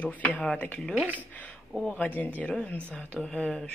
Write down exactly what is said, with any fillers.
فيها داك اللوز وغادي نديروه نصهدوه